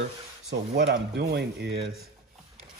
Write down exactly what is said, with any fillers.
So what I'm doing is